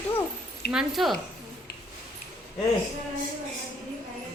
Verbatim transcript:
মানছো?